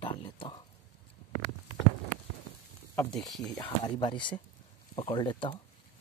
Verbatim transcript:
डाल लेता हूँ। अब देखिए यहाँ बारी बारी से पकड़ लेता हूँ